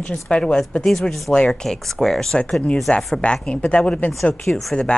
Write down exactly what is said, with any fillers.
spider webs, but these were just layer cake squares, so I couldn't use that for backing, but that would have been so cute for the back.